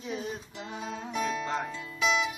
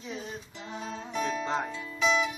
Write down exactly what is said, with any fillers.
Goodbye. Goodbye.